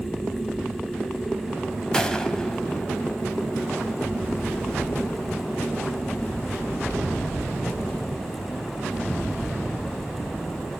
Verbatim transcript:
(no speech)